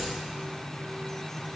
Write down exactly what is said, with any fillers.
(no speech)